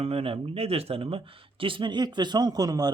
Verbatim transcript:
önemli. Nedir tanımı? Cismin ilk ve son konumu